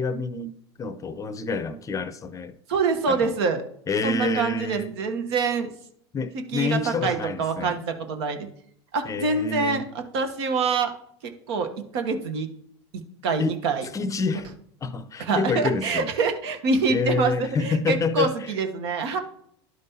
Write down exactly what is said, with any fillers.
手紙に行くのと同じぐらいの気軽さで。そうです、そうです。えー、そんな感じです。全然、敷居が高いとかは感じたことないです。あ、えー、全然、私は結構いっかげつにいっかい、にかい。月いち。あ、結構行くんですね。見に行ってます。えー、結構好きですね。